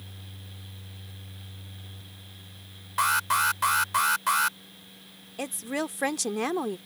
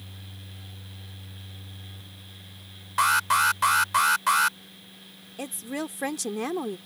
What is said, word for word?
It's real French enamel.